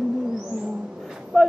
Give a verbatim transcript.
빨리